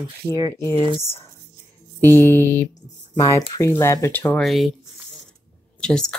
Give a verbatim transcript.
Here is the my pre-laboratory just